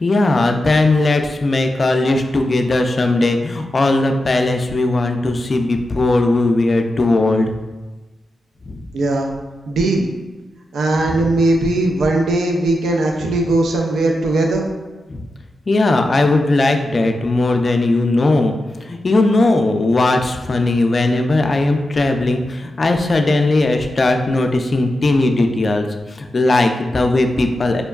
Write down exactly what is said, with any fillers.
Yeah, then let's make a list together someday. All the palace we want to see before we were too old. Yeah, deal. And maybe one day we can actually go somewhere together. Yeah, I would like that more than you know. You know what's funny? Whenever I am traveling, I suddenly start noticing teeny details like the way people